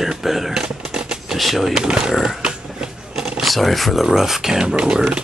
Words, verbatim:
They're better to show you her. Sorry for the rough camera work.